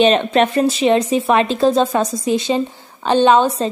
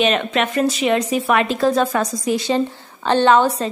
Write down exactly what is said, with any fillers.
preference shares if articles of association allow such